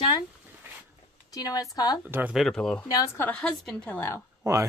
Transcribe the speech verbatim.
John, do you know what it's called? A Darth Vader pillow. No, it's called a husband pillow. Why?